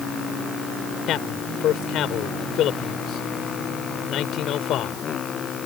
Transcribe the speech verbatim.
Captain, first Cavalry, Philippines, nineteen oh five.